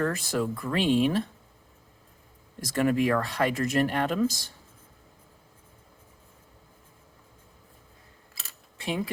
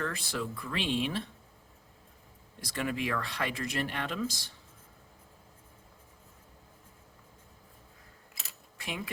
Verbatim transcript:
So green is going to be our hydrogen atoms. Pink